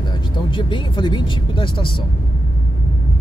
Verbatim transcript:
Então, um dia bem, eu falei, bem típico da estação.